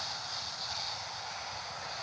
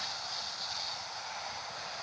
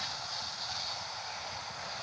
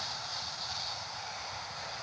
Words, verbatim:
(no speech)